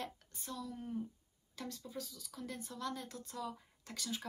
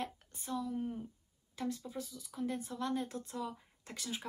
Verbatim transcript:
są, tam jest po prostu skondensowane to, co ta książka